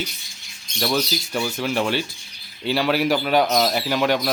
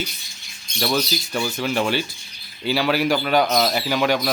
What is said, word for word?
six double six double seven double eight এই নাম্বারে কিন্তু আপনারা একই নাম্বারে আপনারা